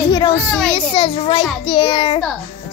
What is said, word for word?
Hero C says right there.